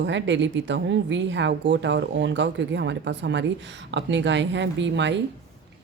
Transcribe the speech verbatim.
है डेली पीता हूँ। We have got our own गाव, क्योंकि हमारे पास हमारी अपनी गायें हैं। Be my